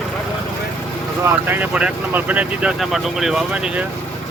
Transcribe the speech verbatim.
તો આ ત્રણે પણ એક નંબર બનાવી દીધા છે. આમાં ડુંગળી વાવવાની છે.